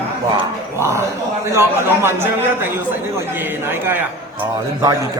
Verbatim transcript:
哇哇！呢個我問聲，一定要食呢個椰奶雞啊！哦，點解熱㗎？